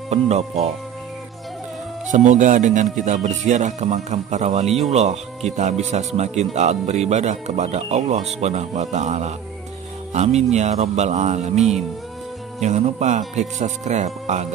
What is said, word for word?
pendopo. Semoga dengan kita berziarah ke makam para waliullah, kita bisa semakin taat beribadah kepada Allah subhanahu wa taala. Amin ya rabbal alamin. Jangan lupa klik subscribe agar